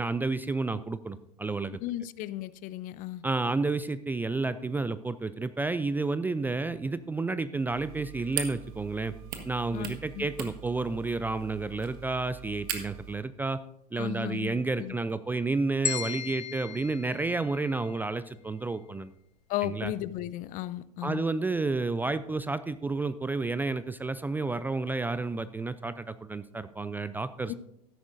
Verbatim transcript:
அந்த விஷயமும் நான் குடுக்கணும் ம். அலுவலகத்துக்கு. சரிங்க, சரிங்க. ஆ. ஆ அந்த விஷயத்தை எல்லாத்தையுமே அதில போட்டு வச்சுரு இப்ப இது வந்து இந்த இதுக்கு முன்னாடி இப்ப இந்த அலைபேசி இல்லன்னு வச்சுக்கோங்களேன், நான் அவங்க ஆ. கிட்ட ம். கேட்கணும். ஒவ்வொரு முறையும் ராம் நகர்ல இருக்கா? சிஐடி நகர்ல இருக்கா? இல்ல வந்து அது ஆஹஹ. எங்க சரி. இருக்குன்னு அங்க போய் நின்னு வழி கேட்டு அப்படின்னு நெறைய முறை நான் அவங்கள அழைச்சு தொந்தரவு பண்ணணும். ஓ! சரிங்களா? புரியுது, புரியுதுங்க. ஆமா, அது ஆமா. வந்து வாய்ப்பு சாத்தியக்கூறுகளும் குறைவு. ஏன்னா எனக்கு சில சமயம் வர்றவங்கலாம் யாருன்னு பார்த்தீங்கன்னா, சார்ட்டர்ட் அக்கவுண்டன்ட்ஸா இருப்பாங்க. டாக்டர்ஸ் ம்.